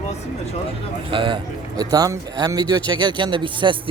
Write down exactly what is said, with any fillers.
Basayım da çalışacağım. Evet. E tamam, hem video çekerken de bir ses